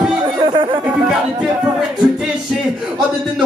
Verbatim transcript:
opinions if you got a different tradition other than the